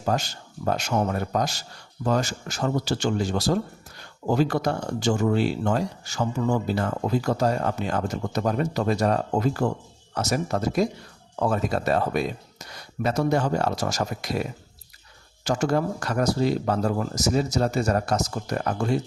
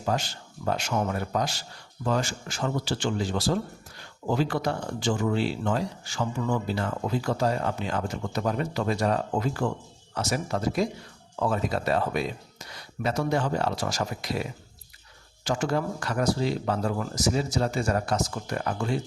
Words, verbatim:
Pass বা সমমানের pass, বয়স সর্বোচ্চ চল্লিশ বছর, অভিজ্ঞতা জরুরি নয়, সম্পূর্ণ বিনা অভিজ্ঞতায় আপনি আবেদন করতে পারবেন, তবে যারা অভিজ্ঞ আছেন তাদেরকে অগ্রাধিকার দেওয়া হবে। বেতন দেওয়া হবে আলোচনা সাপেক্ষে। চট্টগ্রাম, খাগড়াছড়ি, বান্দরবান, সিলেট জেলাতে যারা কাজ করতে আগ্রহী